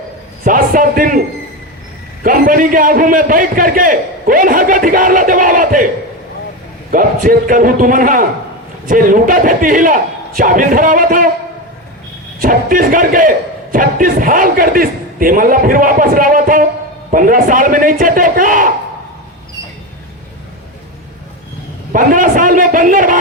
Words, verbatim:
सात सात दिन कंपनी के आगू में बैठ करके कोण हक अधिकार ला देवा थे गप चेत करू तुम्हारा जे लूटत है तिहिला चाबी धरावा था छत्तीसगढ़ के छत्तीस हाल कर दिस ते मल्ला फिर वापस लावा था पंद्रह साल में नहीं चेते का पंद्रह साल में बंदर